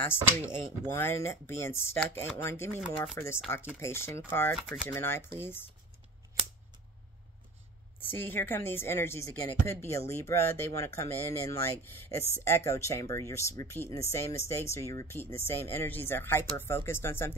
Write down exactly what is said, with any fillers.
Mastery ain't one. Being stuck ain't one. Give me more for this occupation card for Gemini, please. See, here come these energies again. It could be a Libra. They want to come in and like, it's echo chamber. You're repeating the same mistakes or you're repeating the same energies. They're hyper-focused on something.